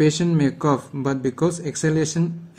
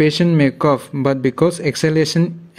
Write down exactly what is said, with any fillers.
patient may cough, but because exhalation